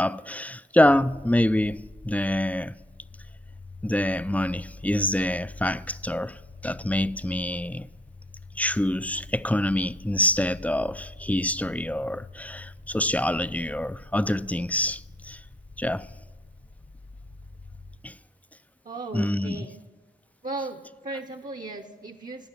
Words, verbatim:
up. Yeah, maybe the the money is the factor that made me choose economy instead of history or sociology or other things. Yeah. Oh, okay. Well, for example, yes, if you